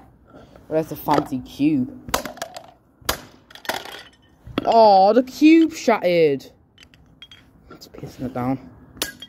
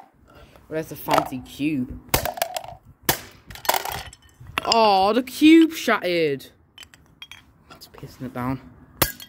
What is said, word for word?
Where's the fancy cube? Oh, the cube shattered. It's pissing it down.